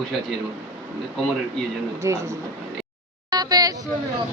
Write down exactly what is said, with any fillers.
বসে আছে এর মধ্যে কোমরের ইয়ের জন্য।